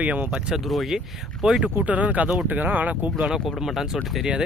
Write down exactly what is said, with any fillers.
அவன் பச்சை துரோகி போயிட்டு கூட்டுறான்னு கதை விட்டுக்கிறான். ஆனால் கூப்பிடுவானா கூப்பிட மாட்டான்னு சொல்லிட்டு தெரியாது.